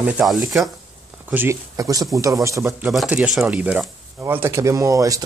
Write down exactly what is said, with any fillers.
metallica, così a questo punto la vostra bat- la batteria sarà libera. Una volta che abbiamo estratto